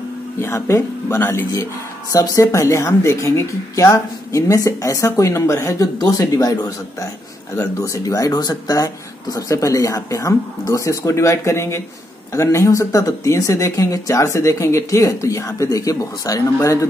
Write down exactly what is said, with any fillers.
यहाँ पे बना लीजिए। सबसे पहले हम देखेंगे कि क्या इनमें से ऐसा कोई नंबर है जो दो से डिवाइड हो सकता है। अगर दो से डिवाइड हो सकता है तो सबसे पहले यहाँ पे हम दो से इसको डिवाइड करेंगे। अगर नहीं हो सकता तो तीन से देखेंगे, चार से देखेंगे, ठीक है। तो यहाँ पे देखिए बहुत सारे नंबर हैं जो